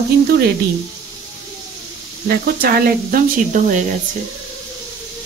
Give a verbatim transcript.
কিন্তু রেডি। দেখো চাল একদম সিদ্ধ হয়ে গেছে।